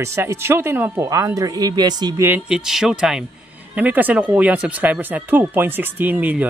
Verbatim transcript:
Sa It's Showtime naman po, under A B S C B N, It's Showtime, na may kasalukuyang subscribers na two point one six million.